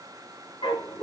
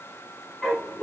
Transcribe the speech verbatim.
(no speech)